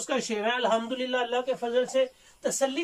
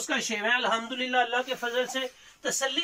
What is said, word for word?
उसका शेव है। अल्हम्दुलिल्लाह अल्लाह के फजल से तसल्ली